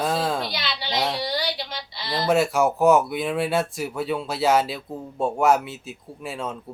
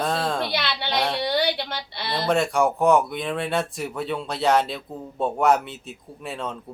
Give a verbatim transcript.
สืบพยานอะไรเลยจะมายังไม่ได้เข้าคอกกูยังไม่นัดสืบพยงพยานเดี๋ยวกูบอกว่ามีติดคุกแน่นอนกู